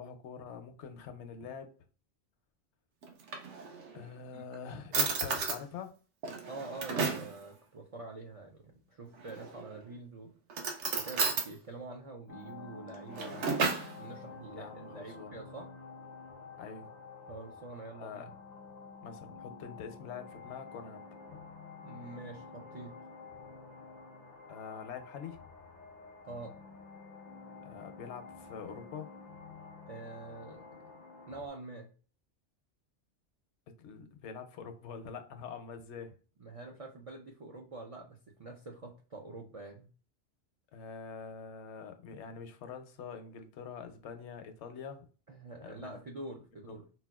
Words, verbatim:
كورة ممكن نخمن اللاعب. آه، ايش بس عارفها؟ اه اه أنا كنت بتفرج عليها يعني بشوف ناس على ريلز بيتكلموا عنها وبيجيبوا لعيبة نشرح اللعيبة فيها صح؟ ايوه خلصانة يلا آه. مثلا حط انت اسم لاعب في دماغك وانا هبدأ. ماشي حطيت. آه، لاعب حالي؟ اه آه، بيلعب في اوروبا؟ آه، نوعا ما. بت- بيلعب في اوروبا ولا لا؟ انا هعمل ازاي؟ ما هي انا مش عارف البلد دي في اوروبا ولا لا، بس في نفس الخط بتاع اوروبا يعني. آه، يعني مش فرنسا، انجلترا، اسبانيا، ايطاليا؟ آه، لا المانيا؟ في دول في دول